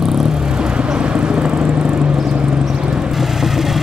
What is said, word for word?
(no speech)